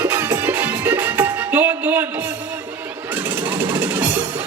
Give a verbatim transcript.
दोन दोन